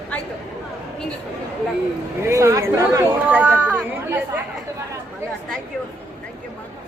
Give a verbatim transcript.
ಆಯ್ತು ಹಿಂಗೆ thank you thank you